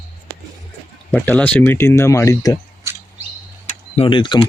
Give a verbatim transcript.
But ಎಲ್ಲ ಸಿಮೆಂಟಿಂದ ಮಾಡಿದ್ದ ನೋಡಿ. ಇದು ಕಂಪ್